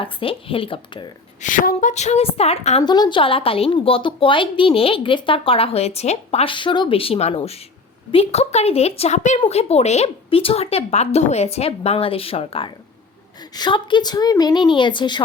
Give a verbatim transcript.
লাগছে হেলিকপ্টার। সংবাদ সংস্থার আন্দোলন চলাকালীন গত কয়েকদিনে গ্রেফতার করা হয়েছে পাঁচশোরও বেশি মানুষ। বিক্ষোভকারীদের চাপের মুখে পড়ে পিছু হটতে বাধ্য হয়েছে বাংলাদেশ সরকার। সব কিছুই মেনে নিয়েছে